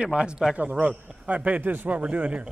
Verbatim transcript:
Get my eyes back on the road. All right, pay attention to what we're doing here.